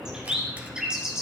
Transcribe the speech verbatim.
(no speech)